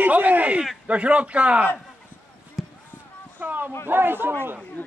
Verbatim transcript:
Do środka!